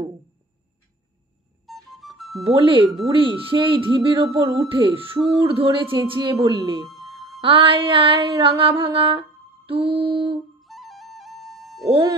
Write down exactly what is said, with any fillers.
বলে বুড়ি সেই ঢিবির ওপর উঠে সুর ধরে চেঁচিয়ে বললে, আয় আয় রঙা ভাঙা তু। ওম